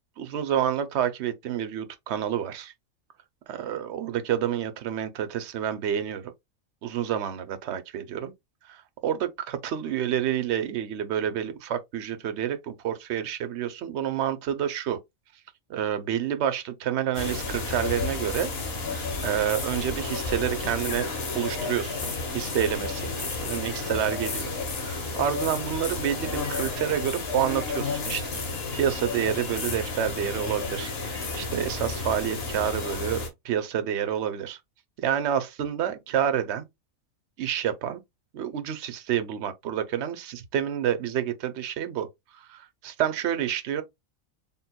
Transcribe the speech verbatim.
Uzun zamanlar takip ettiğim bir YouTube kanalı var. Eee, oradaki adamın yatırım mentalitesini ben beğeniyorum. Uzun zamandır da takip ediyorum. Orada katıl üyeleriyle ilgili böyle belli ufak bir ücret ödeyerek bu portföye erişebiliyorsun. Bunun mantığı da şu. Eee, belli başlı temel analiz kriterlerine göre eee, önce bir hisseleri kendine oluşturuyorsun. Hisse elemesi. Önüne hisseler geliyor. Ardından bunları belli bir kritere göre puanlatıyorsun işte. Piyasa değeri bölü defter değeri olabilir. İşte esas faaliyet kârı bölü piyasa değeri olabilir. Yani aslında kâr eden, iş yapan ve ucuz hisseyi bulmak buradaki önemli. Sistemin de bize getirdiği şey bu. Sistem şöyle işliyor.